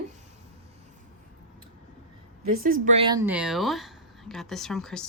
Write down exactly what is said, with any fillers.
This is brand new. I got this from Crystal